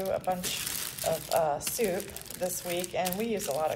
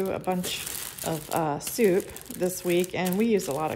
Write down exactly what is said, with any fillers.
a bunch of uh, soup this week, and we use a lot of